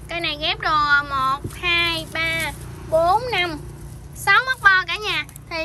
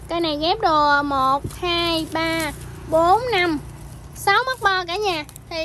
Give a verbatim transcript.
Cây này ghép đồ một, hai, ba, bốn, năm, sáu mắt bo cả nhà. Thì